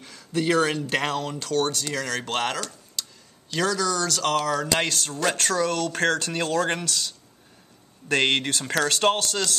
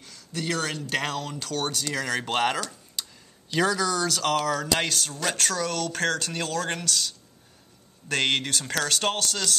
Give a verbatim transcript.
the urine down towards the urinary bladder. Ureters are nice retroperitoneal organs. They do some peristalsis.